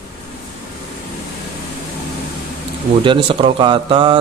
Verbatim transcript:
Kemudian scroll ke atas.